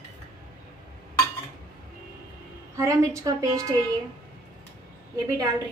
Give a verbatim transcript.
हरा मिर्च का पेस्ट है ये ये भी डाल रही